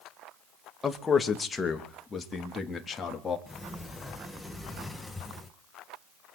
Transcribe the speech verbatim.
Of course it's true, was the indignant shout of all.